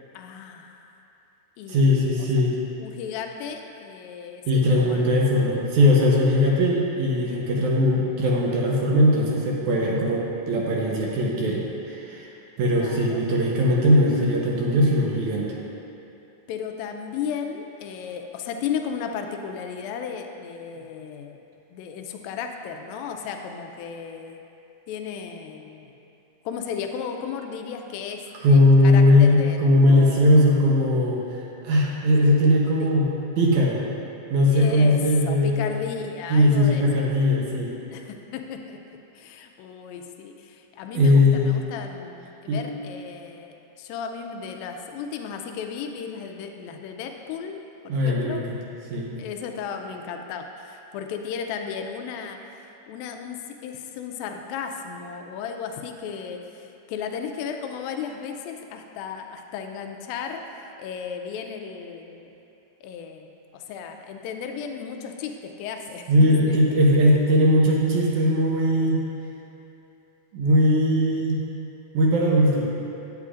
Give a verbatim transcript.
Ah, Sí, y, sí, o sea, sí. un gigante eh, se Y transmuta de transmuta. forma. Sí, o sea, es un gigante y, y dicen que transmu- transmuta la forma, entonces se puede ver como la apariencia que él quiere. Pero sí, Claro. mitológicamente no sería tanto un dios, sino un gigante. Pero también, eh, o sea, tiene como una particularidad de, de- de- en su carácter, ¿no? O sea, como que tiene, ¿cómo sería? ¿Cómo, cómo dirías que es el Como carácter muy, de él? como malicioso, como... ah, e- eso tiene como pícaro. No sé cuál es Eso, el... picardía, Sí, algo sí, su de eso. picardía, sí. Uy, sí. A mí me gusta, me Eh, gustan y, ver, eh, yo a mí de las últimas así que vi, vi las de, las de Deadpool, por ay, a mí me ejemplo. encanta, sí. Eso estaba, me encantaba, porque tiene también una, una, un si- es un sarcasmo o algo así que, que la tenés que ver como varias veces hasta, hasta enganchar eh, bien el, eh, o sea, entender bien muchos chistes que hace. Sí, ti- Sí. es- es- tiene muchos chistes muy, muy, muy para adulto.